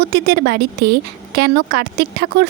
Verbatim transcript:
অতিথিদের বাড়িতে কেন কার্তিক ঠাকুর